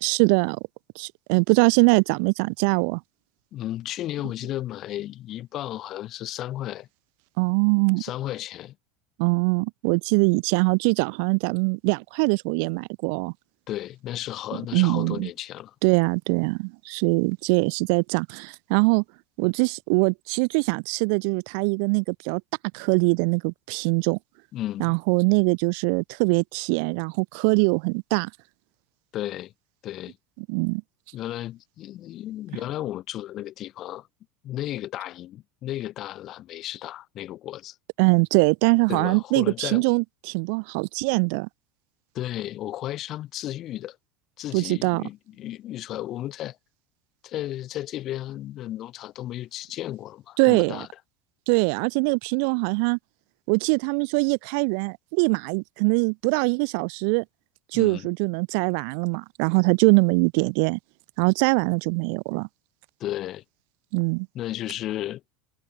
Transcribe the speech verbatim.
是的，呃，不知道现在涨没涨价哦。嗯，去年我记得买一磅好像是三块，哦，三块钱。哦，我记得以前好像最早好像咱们两块的时候也买过哦。对，那是好，那是好多年前了。嗯、对呀、啊，对呀、啊，所以这也是在涨。然后我最我其实最想吃的就是它一个那个比较大颗粒的那个品种，嗯，然后那个就是特别甜，然后颗粒又很大。对对，嗯。原来，原来我们住的那个地方，那个大樱，那个大蓝莓是大那个果子。嗯，对，但是好像那个品种挺不好见的。对，我怀疑是他们自育的，自己育育出来。我们在在在这边的农场都没有见过了嘛。对，大的。对，而且那个品种好像，我记得他们说一开园，立马可能不到一个小时，就有时候就能摘完了嘛。嗯、然后它就那么一点点。然后摘完了就没有了。对，嗯，那就是